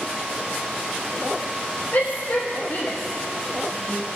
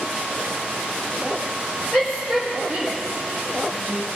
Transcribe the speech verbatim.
Sister Bliss.